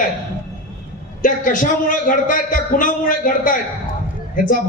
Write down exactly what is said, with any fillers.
त्या कशामुळे घडतायत, त्या कुणामुळे घडतायत ह्याचा